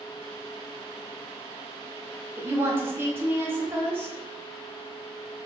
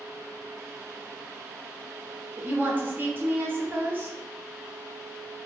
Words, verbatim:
You want to speak to me, I suppose?